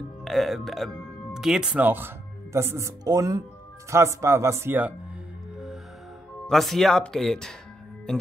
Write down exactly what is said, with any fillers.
äh, äh, geht's noch. Das ist unfassbar, was hier, was hier abgeht.